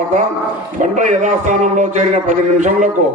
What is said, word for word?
బండ యథాస్థానంలో చేరిన పది నిమిషములకు